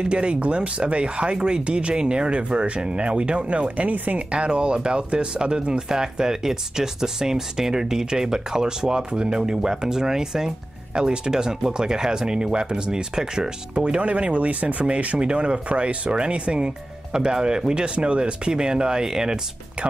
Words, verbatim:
get a glimpse of a High Grade D J narrative version. Now, we don't know anything at all about this other than the fact that it's just the same standard D J but color swapped with no new weapons or anything. At least it doesn't look like it has any new weapons in these pictures. But we don't have any release information, we don't have a price or anything about it. We just know that it's P. Bandai and it's coming